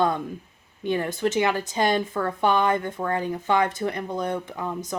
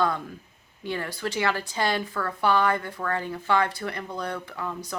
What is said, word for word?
um, you know, switching out a ten for a five if we're adding a five to an envelope. Um, so